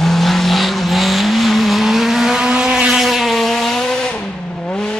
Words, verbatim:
(no speech)